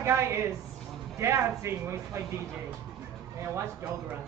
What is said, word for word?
Guy is dancing with my D J. Man, let's go, bro.